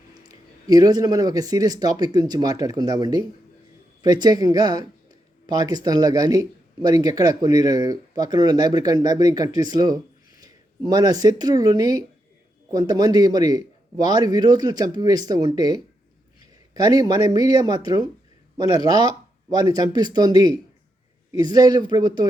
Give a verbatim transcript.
ఈ రోజున మనం ఒక సీరియస్ టాపిక్ గురించి మాట్లాడుకుందామండి. ప్రత్యేకంగా పాకిస్తాన్లో కానీ మరి ఇంకెక్కడ కొన్ని పక్కన ఉన్న నైబర్ నైబరింగ్ కంట్రీస్లో మన శత్రువులని కొంతమంది మరి వారి విరోధులు చంపివేస్తూ ఉంటే, కానీ మన మీడియా మాత్రం మన రా వారిని చంపిస్తోంది, ఇజ్రాయెల్ ప్రభుత్వం